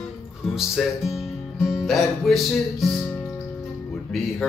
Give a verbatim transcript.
Who said that wishes would be her